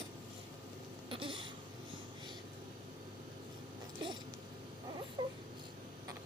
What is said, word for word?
(no speech)